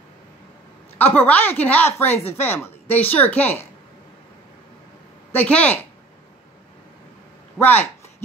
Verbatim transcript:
A pariah can have friends and family. They sure can. They can. Right.